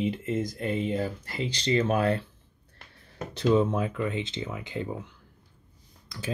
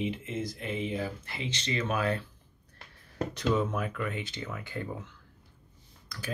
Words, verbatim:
is a uh, H D M I to a micro H D M I cable.